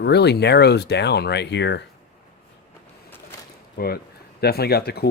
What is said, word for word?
really narrows down right here. But definitely got the cool